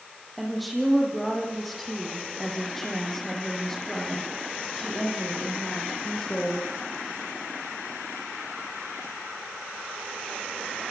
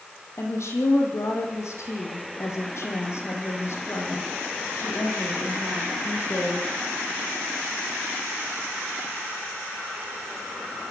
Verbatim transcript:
And when Sheila brought up this tea, as if chance had heard his cry, she entered and laughed and said